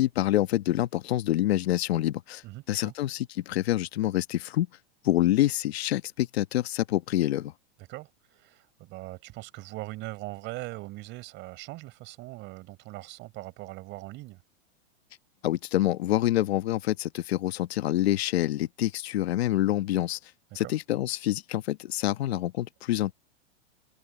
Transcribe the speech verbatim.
qui parlaient en fait de l'importance de l'imagination libre. Mmh. T'as D'accord, certains aussi qui préfèrent justement rester flous pour laisser chaque spectateur s'approprier l'œuvre. d'accord. Ah bah, tu penses que voir une œuvre en vrai au musée, ça change la façon, heu, dont on la ressent par rapport à la voir en ligne? Ah oui, totalement. Voir une œuvre en vrai, en fait, ça te fait ressentir l'échelle, les textures et même l'ambiance. Cette D'accord. expérience physique, en fait, ça rend la rencontre plus